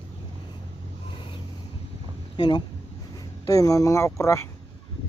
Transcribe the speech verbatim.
Yun o. Ito yung mga okra.